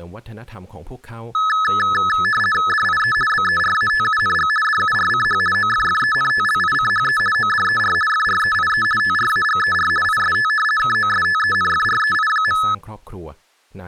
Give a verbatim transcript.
วัฒนธรรมของพวกเขาแต่ยังรวมถึงการเปิดโอกาสให้ทุกคนในรัฐได้เพลิดเพลินและความรุ่มรวยนั้นผมคิดว่าเป็นสิ่งที่ทำให้สังคมของเราเป็นสถานที่ที่ดีที่สุดในการอยู่อาศัยทำงานดำเนินธุรกิจและสร้างครอบครัว